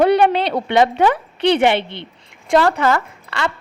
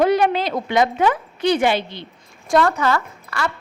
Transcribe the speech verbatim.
मूल्य में उपलब्ध की जाएगी। चौथा, आप